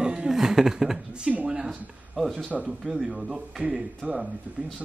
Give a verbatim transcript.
Simona. Allora c'è stato un periodo che tramite, penso